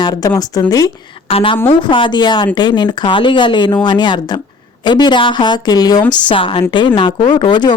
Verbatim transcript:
అర్థం వస్తుంది. అనా మూ ఫాదియా అంటే నేను ఖాళీగా లేను అని అర్థం. ఎబిరాహ కిల్యోమ్ సా అంటే నాకు రోజు